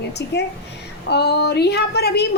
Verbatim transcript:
ठीक है। और यहाँ पर अभी